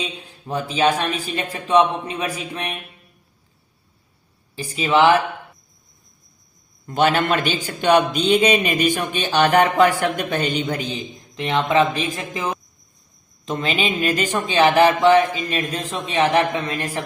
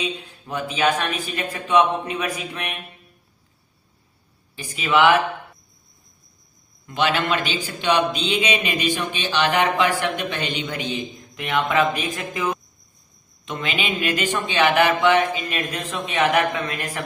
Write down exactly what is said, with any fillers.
बहुत ही आसानी से लिख सकते हो आप अपनी वर्कशीट में। इसके बाद व नंबर देख सकते हो आप, दिए गए निर्देशों के आधार पर शब्द पहेली भरिए। तो यहाँ पर आप देख सकते हो, तो मैंने निर्देशों के आधार पर इन निर्देशों के आधार पर मैंने सब